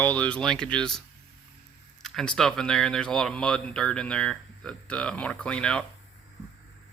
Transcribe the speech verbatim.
all those linkages and stuff in there, and there's a lot of mud and dirt in there that uh, I'm going to clean out.